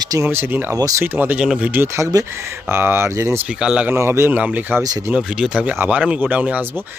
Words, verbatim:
Testing হবে সেদিন অবশ্যই তোমাদের জন্য ভিডিও থাকবে। আর যেদিন স্পিকার লাগানো হবে, নাম লেখা হবে, সেদিনও ভিডিও থাকবে। আবার আমি গোডাউনে আসবো,